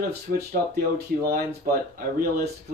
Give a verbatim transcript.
have switched up the O T lines, but I realistically